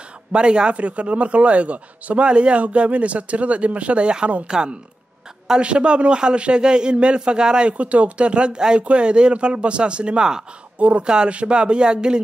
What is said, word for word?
bariga Afrika marka loo eego Soomaaliya hogaaminaysa tirada dhimashada ee xanuunkan al-shabaabna waxa la sheegay in meel fagaara ay ku toogteen rag ay ku eedeeyeen fal basaasnimo ururka al-shabaab ayaa gelin